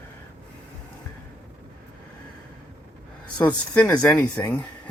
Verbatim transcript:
So it's thin as anything.